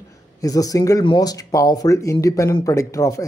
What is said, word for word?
is the single most powerful independent predictor of